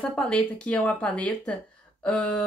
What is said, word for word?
Essa paleta aqui é uma paleta uh,